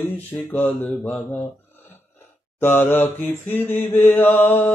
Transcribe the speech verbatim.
সে কাল ভাঙা তারা কি ফিরিবে আর?